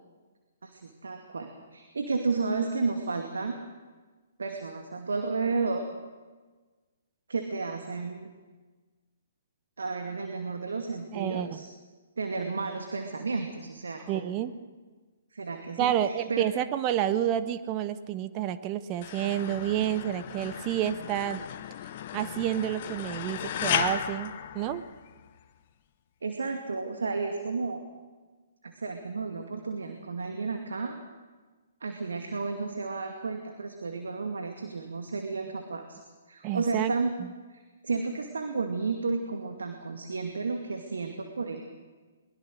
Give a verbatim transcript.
Así, tal cual. Y que tú sabes que no faltan personas a tu alrededor que te hacen, a ver, en el mejor de los Eh, sentidos, tener malos pensamientos. O sea, o sí. ¿será que sí? Claro, Pero empieza como la duda allí, como la espinita, ¿será que lo estoy haciendo bien? ¿Será que él sí está haciendo lo que me dice que hace? ¿No? exacto, o sea, es como, ¿será que me doy una oportunidad con alguien acá? Al fin y al cabo él no se va a dar cuenta, pero después digo, no, Mariachi, yo no sería capaz. O sea, es Exacto. tan, siento que es tan bonito y como tan consciente de lo que siento por él,